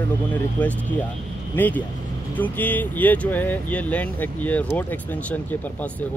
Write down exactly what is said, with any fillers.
लोगों ने रिक्वेस्ट किया, नहीं दिया, क्योंकि ये जो है ये लैंड ये रोड एक्सपेंशन के पर्पज़ से